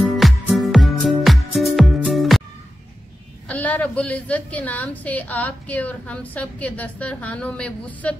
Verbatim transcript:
अल्लाह रब्बुल इज़्ज़त के नाम से आपके और हम सब के दस्तरखानों में वुसअत